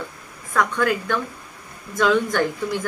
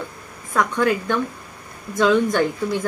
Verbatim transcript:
साखर एकदम जळून जाईल. तुम्ही